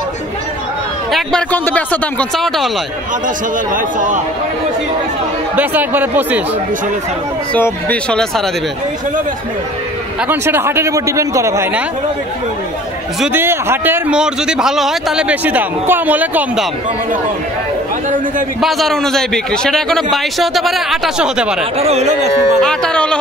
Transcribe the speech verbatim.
একবার কোন তো বেচা দাম কোন চাওয়াটা হলো আঠাশ হাজার ভাই চাওয়া বেচা একবারে পঁচিশ চব্বিশ হলে ছাড়া দিবে এখন সেটা হাটের উপর ডিপেন্ড করে ভাই না যদি হাটের মোড় যদি ভালো হয় তাহলে বেশি দাম কম হলে কম দাম বাজার অনুযায়ী বিক্রি সেটা এখনো বাইশও হতে পারে আঠাশও হতে পারে আঠারো হলে